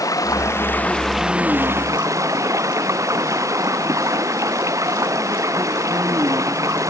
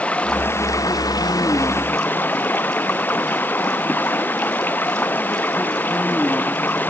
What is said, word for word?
(no speech)